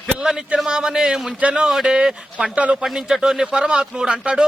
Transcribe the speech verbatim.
పిల్లనిచ్చిన మామని ముంచనోడే పంటలు పండించటోని పరమాత్ముడు అంటాడు.